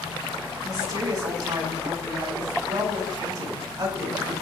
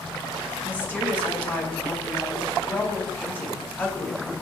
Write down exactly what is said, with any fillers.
mysterious, I find, of the world is getting uglier.